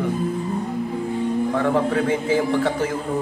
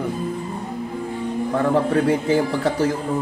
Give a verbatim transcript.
para ma-prevent kayong pagkatuyo ng